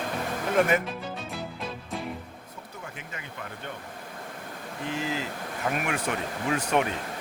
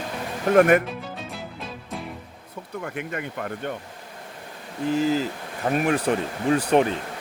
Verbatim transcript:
흘러내리는 속도가 굉장히 빠르죠. 이 강물 소리, 물 소리,